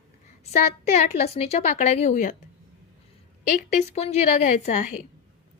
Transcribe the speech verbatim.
सात ते आठ लसणीच्या पाकळ्या घेऊयात. एक टीस्पून जिरा घ्यायचा आहे.